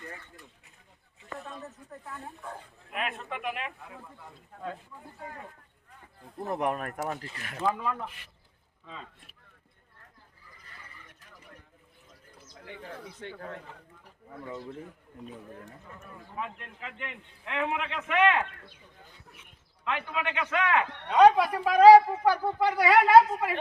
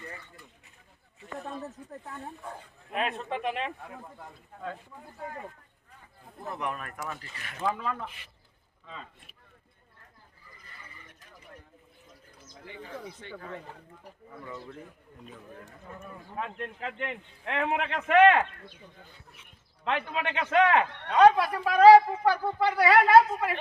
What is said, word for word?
সুতা টানেন সুতা টানেন এই সুতা টানেন কোনো ভাব নাই চালান ঠিক মান মান হ্যাঁ আমরা বলি উনি বলে না কাট দেন কাট দেন এই মোরা কাছে ভাই তোমাদের কাছে এই পাশে পারে পুপার পুপার দেখে না পুপার